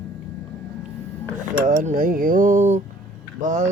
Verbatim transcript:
Sana yung